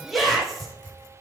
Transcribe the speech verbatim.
Yes!